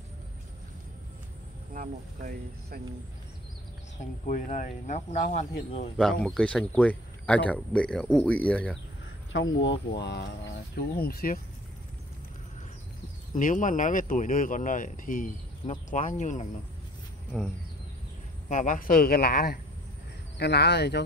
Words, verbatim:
Làm một cây xanh xanh quê này nó cũng đã hoàn thiện rồi. Vâng, trong... một cây xanh quê. Anh cả bị ụ ị rồi nhỉ? Trong mùa của chú Hùng Siếc. Nếu mà nói về tuổi đời con này thì nó quá như là nó. Ừ. Và bác sờ cái lá này. Cái lá này cho